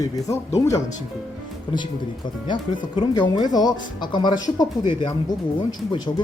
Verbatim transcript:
비해서 너무 작은 친구, 그런 친구들이 있거든요. 그래서 그런 경우에서 아까 말한 슈퍼푸드에 대한 부분 충분히 적용